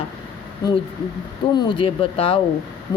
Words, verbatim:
मुझ तुम मुझे बताओ